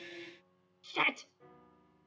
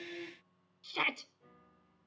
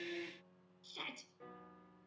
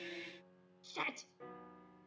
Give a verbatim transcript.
Shit!